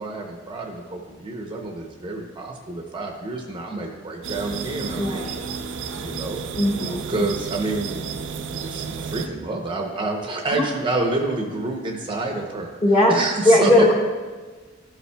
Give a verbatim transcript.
I haven't tried in a couple of years. I know that it's very possible that five years from now, I might break down again. I mean, you know, Mhm. because I mean, freaking mother, I, I actually, I literally grew inside of her. Yeah, yeah, So, good.